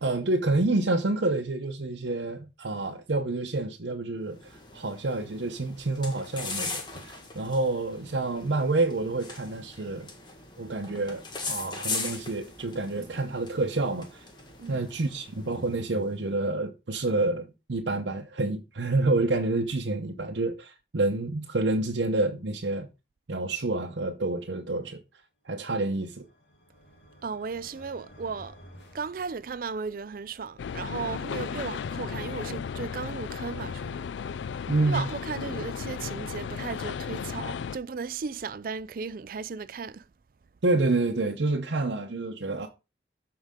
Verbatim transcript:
嗯，呃对，可能印象深刻的一些就是一些啊、要不就是现实，要不就是好笑一些，就轻轻松好笑的那种。然后像漫威我都会看，但是我感觉啊、很多东西就感觉看它的特效嘛，那剧情包括那些，我就觉得不是一般般，很一我就感觉这剧情很一般，就是人和人之间的那些描述啊和都，我觉得都觉得还差点意思。嗯，我也是，因为我我刚开始看漫威觉得很爽，然后越越往后看，因为我是就是刚入坑嘛，越往嗯，后看就觉得这些情节不太值得推敲，就不能细想，但是可以很开心的看。对对对对对，就是看了就是觉得啊。